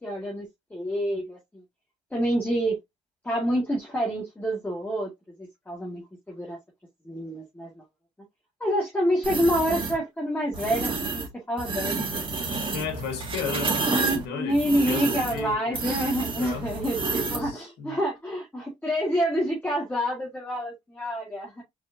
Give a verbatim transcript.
se olha no espelho, assim, também de estar tá muito diferente dos outros, isso causa muita insegurança para essas meninas mais novas, né? Mas acho que também chega uma hora que vai ficando mais velha, assim, você fala dane. É, tu vai superando, né? Nem liga mais, né? Tipo, treze anos de casada, você fala assim, olha,